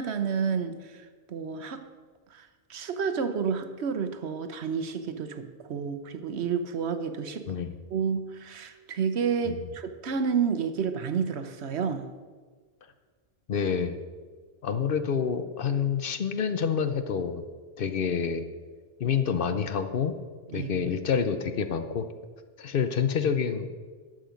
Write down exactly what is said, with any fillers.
캐나다는 뭐 학, 추가적으로 학교를 더 다니시기도 좋고, 그리고 일 구하기도 네. 쉽고, 되게 음. 좋다는 얘기를 많이 들었어요. 네. 아무래도 한 십 년 전만 해도 되게 이민도 많이 하고 되게 네. 일자리도 되게 많고 사실 전체적인